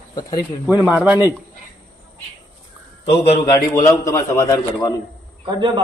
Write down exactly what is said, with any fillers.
પથારી ફેરવી કોઈને મારવા નહીં. તો કરું ગાડી બોલાવું તમારે સમાધાન કરવાનું કરજો.